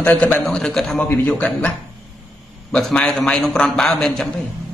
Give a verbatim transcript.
tới cái bạn nóត្រូវcất tham mô vì ví dụ cận bác bậc mai cái máy nó còn ba bên chấm thế